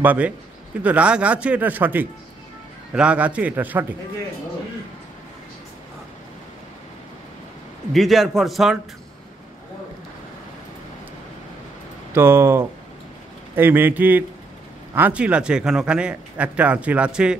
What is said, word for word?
ভাবে, কিন্তু রাগ আছে এটা সঠিক, রাগ আছে এটা সঠিক। ডিজায়ার ফর সল্ট, তো এই মেয়েটির আঁচিল আছে এখানে ওখানে, একটা আঁচিল আছে,